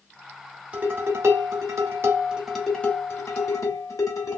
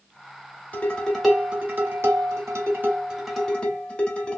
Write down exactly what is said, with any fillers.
(no speech)